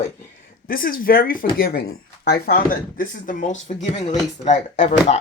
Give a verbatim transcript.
This is very forgiving. I found that this is the most forgiving lace that I've ever gotten.